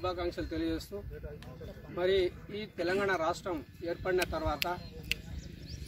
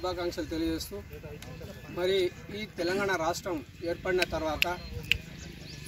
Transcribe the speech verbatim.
శుభాకాంక్షలు తెలియజేస్తూ మరి ఈ తెలంగాణ రాష్ట్రం ఏర్పడిన తర్వాత